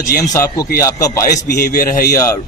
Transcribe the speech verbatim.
GM साहब को कि आपका बायस बिहेवियर है या